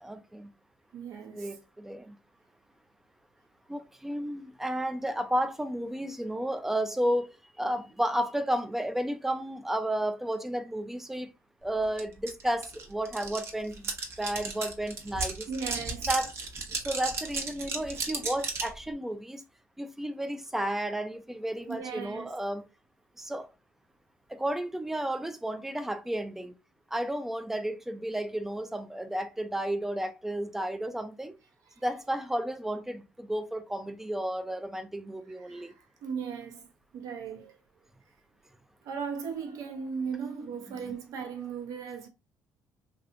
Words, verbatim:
Okay, Yes. great, great. Okay, and apart from movies, you know, uh, so uh, wa- after come whe- when you come uh, after watching that movie, so you uh, discuss what have what went bad, what went nice. Yes. That's so that's the reason, you know, if you watch action movies, you feel very sad and you feel very much, you know. Yes. Um, so according to me, I always wanted a happy ending. I don't want that it should be like, you know, some the actor died or the actress died or something. So that's why I always wanted to go for comedy or a romantic movie only. Yes. Right. Or also we can, you know, go for inspiring movie as